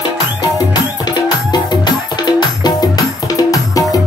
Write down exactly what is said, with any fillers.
(no speech)